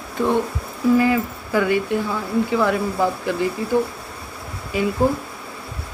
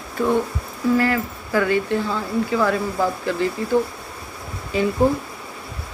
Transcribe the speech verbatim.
तो मैं कर रही थी, हाँ इनके बारे में बात कर रही थी। तो इनको